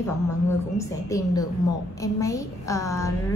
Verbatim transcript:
Hy vọng mọi người cũng sẽ tìm được một em máy uh,